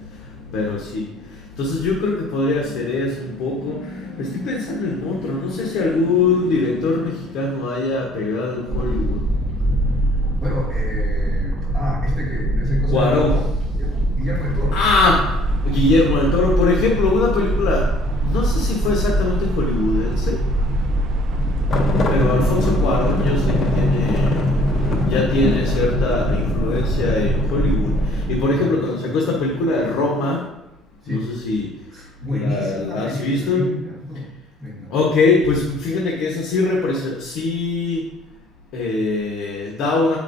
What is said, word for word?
Pero sí, entonces yo creo que podría ser eso un poco. Estoy pensando en otro, no sé si algún director mexicano haya pegado en Hollywood. Bueno, eh... Ah, este que... Ese cosa Cuarón. Guillermo del Toro. Ah, Guillermo del Toro, por ejemplo, una película, no sé si fue exactamente hollywoodense, pero Alfonso Cuarón yo sé que tiene, ya tiene cierta influencia en Hollywood. Y por ejemplo, cuando sacó esta película de Roma, sí. No sé si la has visto. Ok, pues fíjate que esa sí representa, sí eh, da una